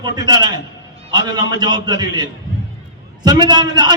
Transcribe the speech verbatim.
ಕೊಟ್ಟಿದ್ದಾರೆ, ಅದು ನಮ್ಮ ಜವಾಬ್ದಾರಿಗಳೇನು? ಸಂವಿಧಾನದ